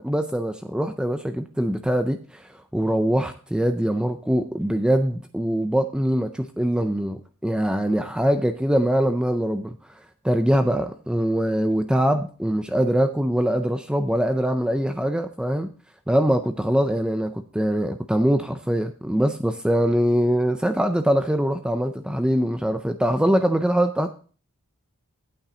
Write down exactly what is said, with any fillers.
بس يا باشا رحت يا باشا جبت البتاعة دي، وروحت ياد يا ماركو بجد، وبطني ما تشوف الا النور، يعني حاجة كده ما يعلم بها الا ربنا. ترجيع بقى و- وتعب، ومش قادر اكل ولا قادر اشرب ولا قادر اعمل اي حاجة، فاهم؟ لما كنت خلاص يعني انا كنت يعني كنت هموت حرفيا. بس بس يعني ساعتها عدت على خير، ورحت عملت تحاليل ومش عارف ايه. إنت حصل لك قبل كده حالة؟